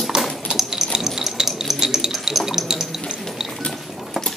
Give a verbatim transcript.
(no speech)